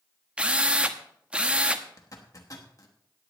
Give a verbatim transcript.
(no speech)